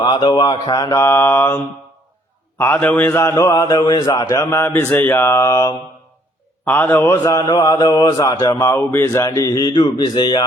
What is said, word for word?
အာတဝခန္ဓာအာတဝိဇာနောအာတဝိဇာဓမ္မပိစယအာတဝဇာနောအာတဝဇာဓမ္မဥပိဇန္တိဟိတုပိစယ